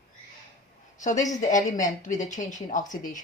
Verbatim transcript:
So this is the element with the change in oxidation.